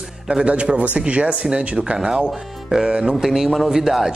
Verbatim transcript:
Na verdade, para você que já é assinante do canal, uh, não tem nenhuma novidade.